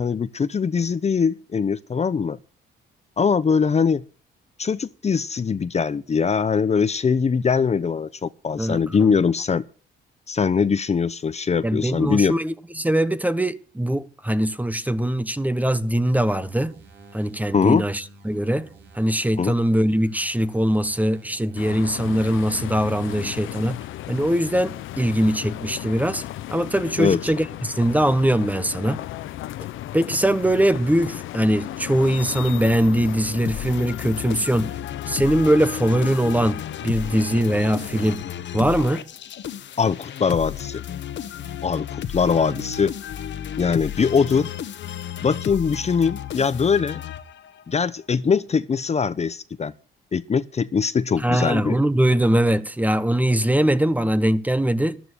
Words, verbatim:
Hani bu kötü bir dizi değil Emir, tamam mı? Ama böyle hani çocuk dizisi gibi geldi ya. Hani böyle şey gibi gelmedi bana çok fazla. Hani Hı. bilmiyorum sen sen ne düşünüyorsun, şey Ya benim yapıyorsan hoşuma biliyorum. gitme sebebi tabii bu, hani sonuçta bunun içinde biraz din de vardı. Hani Hı kendi hı, inançlarına göre. Hani hı şeytanın böyle bir kişilik olması, işte diğer insanların nasıl davrandığı şeytana. Hani o yüzden ilgimi çekmişti biraz. Ama tabii çocukça Evet. gelmesini de anlıyorum ben sana. Peki sen böyle büyük, hani çoğu insanın beğendiği dizileri, filmleri kötümsüyorsun. Senin böyle favorin olan bir dizi veya film var mı? Abi Kurtlar Vadisi. Abi Kurtlar Vadisi. Yani bir odur. Bakayım, düşüneyim. Ya böyle. Gerçi ekmek teknesi vardı eskiden. Ekmek teknesi de çok Ha, güzeldi. onu duydum, evet. Ya onu izleyemedim, bana denk gelmedi.